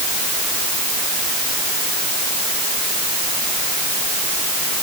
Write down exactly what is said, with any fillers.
(no speech)